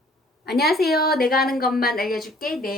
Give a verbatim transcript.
안녕하세요. 내가 아는 것만 알려줄게. 네.